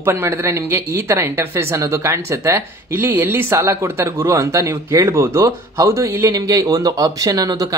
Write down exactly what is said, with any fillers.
Open ಮಾಡಿದ್ರೆ ನಿಮಗೆ ಈ ತರ ಇಂಟರ್ಫೇಸ್ ಅನ್ನೋದು ಕಾಣಿಸುತ್ತೆ. ಇಲ್ಲಿ ಎಲ್ಲಿ ಸಾಲ ಕೊಡ್ತಾರೆ ಗುರು ಅಂತ ನೀವು ಕೇಳಬಹುದು. ಹೌದು, ಇಲ್ಲಿ ನಿಮಗೆ ಒಂದು ಆಪ್ಷನ್ ಅನ್ನೋದು